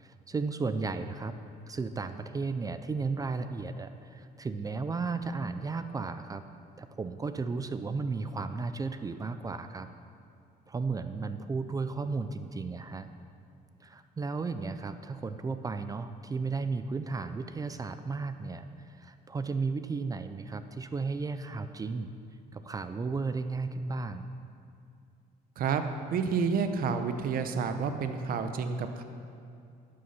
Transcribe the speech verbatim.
ซึ่งส่วนใหญ่นะครับสื่อต่างประเทศเนี่ยที่เน้นรายละเอียดอะถึงแม้ว่าจะอ่านยากกว่าครับแต่ผมก็จะรู้สึกว่ามันมีความน่าเชื่อถือมากกว่าครับเพราะเหมือนมันพูดด้วยข้อมูลจริงๆอะฮะแล้วอย่างเงี้ยครับถ้าคนทั่วไปเนาะที่ไม่ได้มีพื้นฐานวิทยาศาสตร์มากเนี่ยพอจะมีวิธีไหนไหมครับที่ช่วยให้แยกข่าวจริงกับข่าวเว่อร์ๆได้ง่ายขึ้นบ้างครับวิธีแยกข่าววิทยาศาสตร์ว่าเป็นข่าวจริงกับ